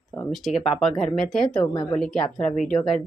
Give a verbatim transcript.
तो मिष्टी के पापा घर में थे तो मैं बोली कि आप थोड़ा वीडियो कर